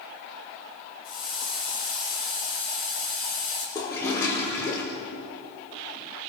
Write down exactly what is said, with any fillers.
(no speech)